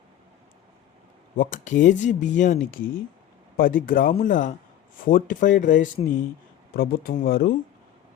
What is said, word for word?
ఒక కేజీ బియ్యానికి పది గ్రాముల ఫోర్టిఫైడ్ రైస్ని ప్రభుత్వం వారు